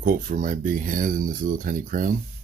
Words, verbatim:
quote for my big hands and this little tiny crown.